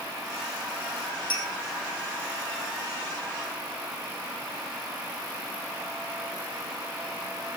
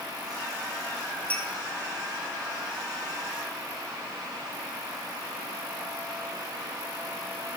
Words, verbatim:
(no speech)